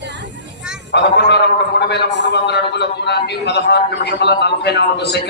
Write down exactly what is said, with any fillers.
పదకొండు రౌండ్ మూడు వేల మూడు వందల అడుగుల దూరాన్ని పదహారు నిమిషముల నలభై నాలుగు సెకండ్లు